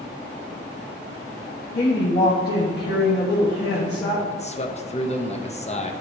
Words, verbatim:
Katie walked in carrying a little hand sock. Swept through them like a sigh.